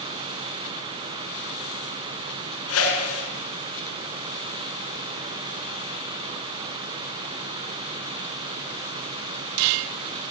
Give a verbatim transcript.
(no speech)